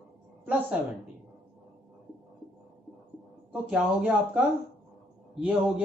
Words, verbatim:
Plus seventy. तो क्या हो गया आपका, ये हो गया